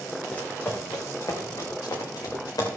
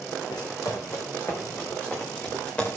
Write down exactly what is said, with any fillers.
(no speech)